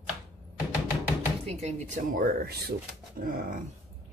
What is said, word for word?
I think I need some more soup. Uh,